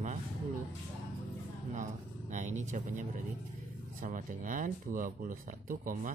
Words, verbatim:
lima puluh nol. Nah, ini jawabannya berarti sama dengan dua puluh satu koma